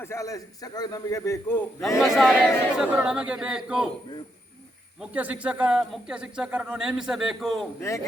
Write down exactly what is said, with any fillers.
ಶಾಲೆ ಶಿಕ್ಷಕರು ನಮಗೆ ಬೇಕು. ನಮ್ಮ ಶಾಲೆಯ ಶಿಕ್ಷಕರು ನಮಗೆ ಬೇಕು. ಮುಖ್ಯ ಶಿಕ್ಷಕ ಮುಖ್ಯ ಶಿಕ್ಷಕರನ್ನು ನೇಮಿಸಬೇಕು.